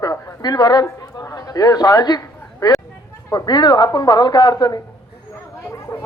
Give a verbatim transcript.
Bill भराल हे साहजिक बिल आपण भराल काय अर्थ नाही.